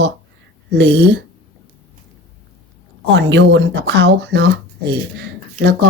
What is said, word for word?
หรืออ่อนโยนกับเขาเนาะเออแล้วก็